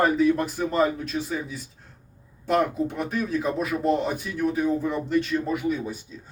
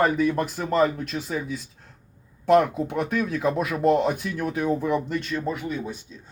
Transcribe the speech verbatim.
і максимальну чисельність парку противника, можемо оцінювати його виробничі можливості.